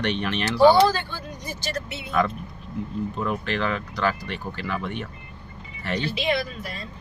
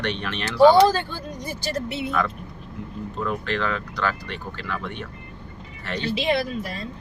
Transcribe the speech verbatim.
ਦੇਈ ਜਾਣੀ ਐ। ਉਹ ਦੇਖੋ ਨੀਚੇ ਦੱਬੀ ਵੀ। ਹਰ ਬਰੋਟੇ ਦਾ ਦਰਖਤ ਦੇਖੋ ਕਿੰਨਾ ਵਧੀਆ ਹੈ ਜੀ। ਠੰਡੀ ਹਵਾ ਦਿੰਦਾ ਹੈ।